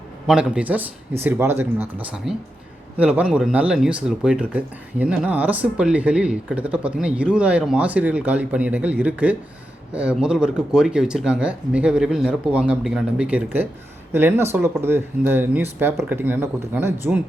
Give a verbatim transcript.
வணக்கம் டீச்சர்ஸ், இது ஸ்ரீ பாலஜெகநாத கந்தசாமி. இதில் பாருங்கள், ஒரு நல்ல நியூஸ் இதில் போயிட்டுருக்கு. என்னென்னா, அரசு பள்ளிகளில் கிட்டத்தட்ட பார்த்திங்கன்னா இருபதாயிரம் ஆசிரியர்கள் காலி பணியிடங்கள் இருக்குது. முதல்வருக்கு கோரிக்கை வச்சுருக்காங்க, மிக விரைவில் நிரப்புவாங்க அப்படிங்கிற நம்பிக்கை இருக்குது. இதில் என்ன சொல்லப்படுது, இந்த நியூஸ் பேப்பர் கட்டிங்கில் என்ன கொடுத்துருக்காங்கன்னா, ஜூன்